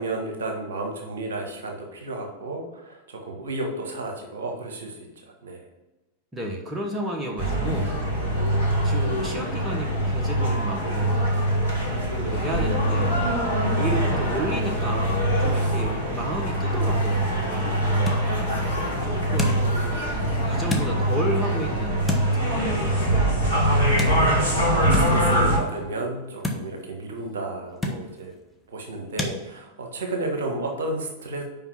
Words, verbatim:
일단 마음 정리를 할 시간도 필요하고 조금 의욕도 사라지고 어 그러실 수 있죠. 네. 네. 그런 상황이어 가지고 어 지금 뭐 시험 기간이고 과제도 좀 많고 그 해야 되는데 일을 또 몰리니까 좀 이렇게 마음이 뜨더라고요. 쪼끔 이전보다 덜 하고 있는 상황이어서 스트레스를 받으면 조금 이렇게 미룬다고 이제 보시는데 어 최근에 그럼 어떤 스트레